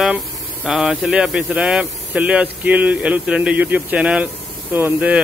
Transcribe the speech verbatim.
செல்லையா பேசுகிறேன். செல்லையா ஸ்கில் எழுபத்தி ரெண்டு யூடியூப் சேனல். ஸோ வந்து